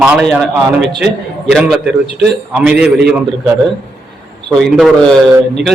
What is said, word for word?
மாலை அணிவிச்சு இரங்கலை தெரிவிச்சுட்டு அமைதியே வெளியே வந்திருக்காரு. ஸோ இந்த ஒரு நிகழ்ச்சி